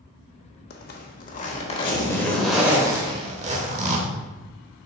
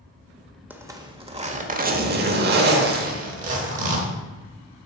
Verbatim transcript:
(no speech)